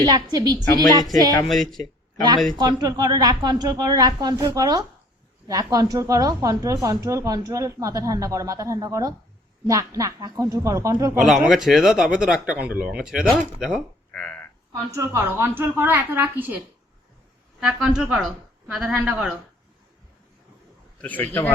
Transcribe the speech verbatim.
লাগছে বিচ্ছিরি লাগছে কামড়ে দিচ্ছে কামড়ে দিচ্ছে কন্ট্রোল করো রাগ কন্ট্রোল করো রাগ কন্ট্রোল করো রাগ কন্ট্রোল করো কন্ট্রোল কন্ট্রোল কন্ট্রোল মাথা ঠান্ডা করো মাথা ঠান্ডা করো না না রাগ কন্ট্রোল করো কন্ট্রোল করো বলো আমাকে ছেড়ে দাও তবে তো রাগটা কন্ট্রোল হবে আমাকে ছেড়ে দাও দেখো হ্যাঁ কন্ট্রোল করো কন্ট্রোল করো এত রাগ কিসের রাগ কন্ট্রোল করো মাথা ঠান্ডা করো তো শরীরটা